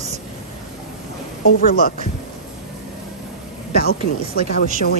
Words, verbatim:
overlook balconies like I was showing